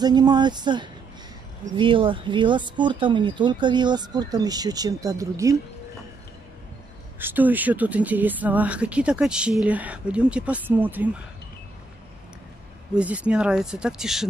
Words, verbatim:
Занимаются вело, велоспортом, и не только велоспортом, еще чем-то другим. Что еще тут интересного? Какие-то качели. Пойдемте посмотрим. Ой, здесь мне нравится. Так тишина.